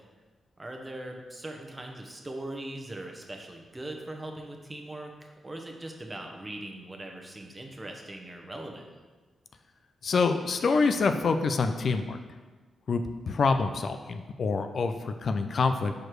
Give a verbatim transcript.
Are there certain kinds of stories that are especially good for helping with teamwork, or is it just about reading whatever seems interesting or relevant? So, stories that focus on teamwork, group problem solving, or overcoming conflict